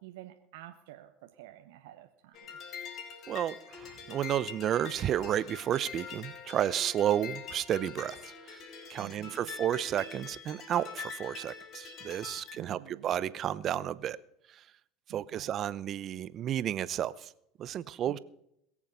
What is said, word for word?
even after preparing ahead of time? Well, when those nerves hit right before speaking, try a slow, steady breath. Count in for four seconds and out for four seconds. This can help your body calm down a bit. Focus on the meeting itself. Listen close